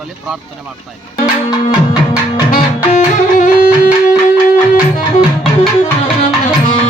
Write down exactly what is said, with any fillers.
ಪ್ರಾರ್ಥನೆ ಮಾಡ್ತಾ ಇದ್ದೀನಿ.